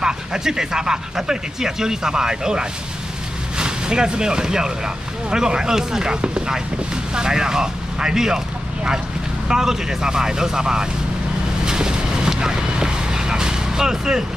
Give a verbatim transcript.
吧，还七第三百，还八第几啊？只有你三百都来，应该是没有人要了啦。我讲来二四啦，来来啦吼，来你哦，来八个就第三百都三百，来来二四。